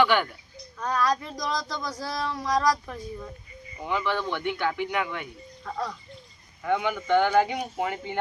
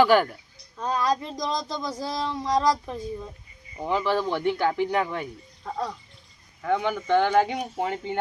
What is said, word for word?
કરે હા આ ફેર દોડો તો બસ મારવા જ પડશે ભાઈ ઓન પાછો બોધી કાપી જ નાખવાય હા હા મને તર લાગી હું પાણી પીને